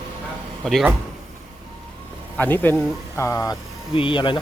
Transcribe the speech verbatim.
สวัสดีครับอันนี้เป็นอ่าวีอะไรนะ